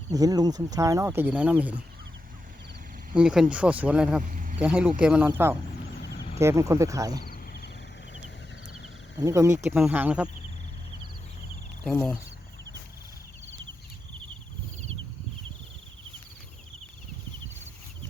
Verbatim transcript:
ไม่เห็นลุงสมชายเนาะแกอยู่ไหนเนาะไม่เห็นไม่มีคนเฝ้าสวนเลยนะครับแกให้ลูกแกมานอนเฝ้าแกเป็นคนไปขายอันนี้ก็มีเก็บห่างๆนะครับแตงโม